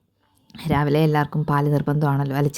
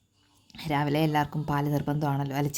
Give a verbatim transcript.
രാവിലെ എല്ലാവർക്കും പാല് നിർബന്ധമാണല്ലോ, അല്ല